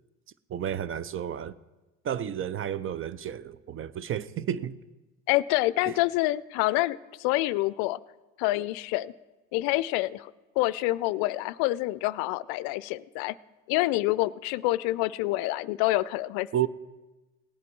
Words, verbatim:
我们也很难说嘛。到底人还有没有人权，我们也不确定。哎、欸，对，但就是好，那所以如果可以选，你可以选过去或未来，或者是你就好好待在现在，因为你如果去过去或去未来，你都有可能会死。